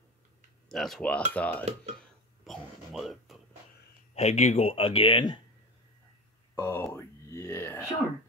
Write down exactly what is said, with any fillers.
That's what I thought. Motherfucker. Hey, Google, again? Oh, yeah. Sure.